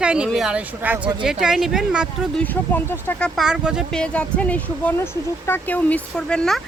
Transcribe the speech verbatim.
আচ্ছা, যেটাই নেবেন মাত্র দুইশো পঞ্চাশ টাকা পার গজে পেয়ে যাচ্ছেন। এই সুবর্ণ সুযোগটা কেউ মিস করবেন না।